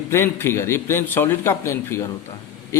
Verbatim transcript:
Plane figure, ये plane solid का plane figure होता है।